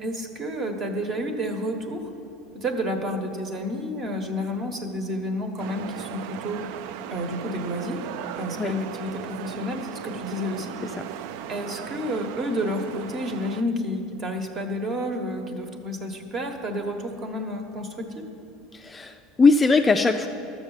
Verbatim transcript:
Est-ce que tu as déjà eu des retours, peut-être de la part de tes amis? Heu, généralement, c'est des événements quand même qui sont plutôt, heu, du coup des loisirs, enfin, c'est pas Oui, une activité professionnelle, c'est ce que tu disais aussi. c'est ça. Est-ce que, heu, eux, de leur côté, j'imagine qu'ils qu'ils tarissent pas d'éloges, heu, qu'ils doivent trouver ça super? Tu as des retours quand même, heu, constructifs? Oui, c'est vrai qu'à chaque